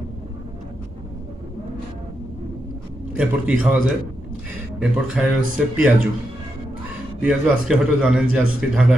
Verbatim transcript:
এরপর কি খাওয়া যায়? এরপর খাই হচ্ছে পেঁয়াজু। পেঁয়াজু আজকে হয়তো জানেন যে আজকে ঢাকা